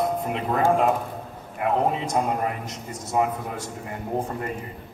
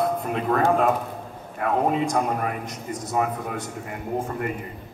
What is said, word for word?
From the ground up, our all-new tumbling range is designed for those who demand more from their ute.